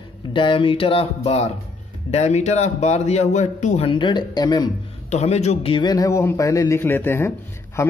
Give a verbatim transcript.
Diameter of bar, diameter of बार दिया हुआ है टू हंड्रेड एम एम। तो हमें जो गिवन है वो हम पहले लिख लेते हैं। हमें